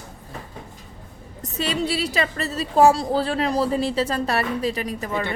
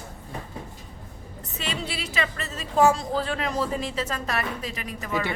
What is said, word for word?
Same জিনিসটা আপনি যদি কম ওজনের মধ্যে নিতে চান তারা কিন্তু এটা নিতে পারবেন।